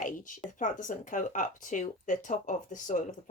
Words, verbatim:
age. The plant doesn't go up to the top of the soil of the plant.